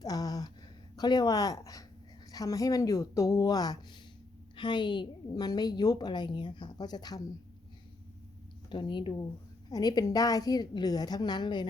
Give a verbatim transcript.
เอ่อเขาเรียกว่าทำให้มันอยู่ตัวให้มันไม่ยุบอะไรเงี้ยค่ะก็จะทำตัวนี้ดูอันนี้เป็นด้ายที่เหลือทั้งนั้นเลยนะ